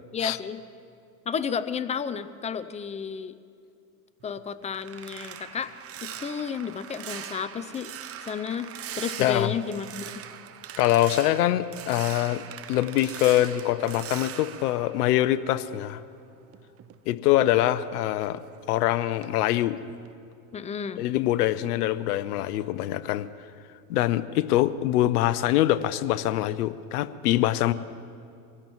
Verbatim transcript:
Iya sih. Aku juga pengen tahu nah kalau di ke kotanya kakak itu yang dipakai bahasa apa sih sana, terus budayanya gimana? Kalau saya kan uh, lebih ke di kota Batam itu ke mayoritasnya itu adalah uh, orang Melayu. Mm-mm. Jadi budaya sini adalah budaya Melayu kebanyakan, dan itu bahasanya udah pasti bahasa Melayu, tapi bahasa